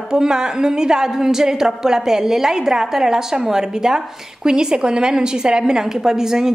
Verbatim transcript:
ma non mi va ad ungere troppo la pelle, la idrata, la lascia morbida, quindi secondo me non ci sarebbe neanche poi bisogno